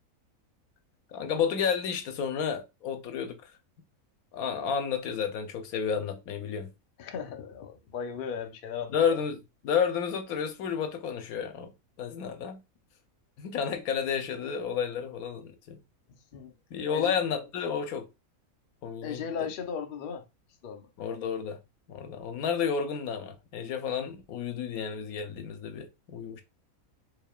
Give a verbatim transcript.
Kanka Batu geldi işte sonra oturuyorduk. A- anlatıyor zaten. Çok seviyor anlatmayı biliyorum. Bayılıyor ya bir şeyler anlatmaya. Dördümüz, dördümüz oturuyoruz. Full Batu konuşuyor ya. O esnada. Çanakkale'de yaşadığı olayları falan anlatıyor. Hı. Bir olay Ece, anlattı. O çok komiğime Ece ile gitti. Ayşe de orada değil mi? İkisi de orada. Orada orada. Orada. Onlar da yorgundu ama. Ece falan uyuduydu yani biz geldiğimizde bir uyumuş.